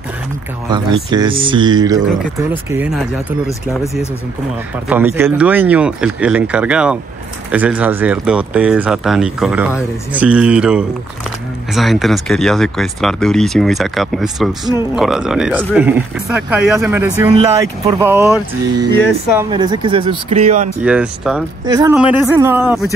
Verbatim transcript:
botánica o algo así. Que Ciro. Yo creo que todos los que viven allá, todos los recicladores y eso, son como aparte. Para mí que el dueño, el, el encargado, es el sacerdote satánico, bro. Padre, Ciro. Uf, esa gente nos quería secuestrar durísimo y sacar nuestros no, corazones. Esta caída se merece un like, por favor. Sí. Y esta merece que se suscriban. Y esta. Esa no merece nada.